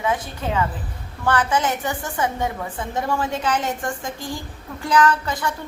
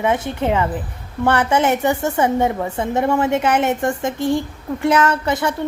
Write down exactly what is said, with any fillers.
जराशी खेळावे। मग आता लिहायचं असतं संदर्भ। संदर्भामध्ये काय लिहायचं असतं की ही कुठल्या कशातून